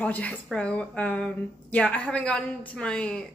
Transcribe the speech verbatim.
Project Pro. Um, yeah, I haven't gotten to my